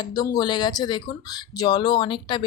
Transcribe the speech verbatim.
একদম গলে গেছে, দেখুন জলও অনেকটা